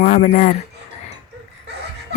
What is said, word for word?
Semua benar.